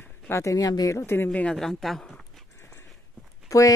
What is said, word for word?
la tenían bien, lo tienen bien adelantado. Pues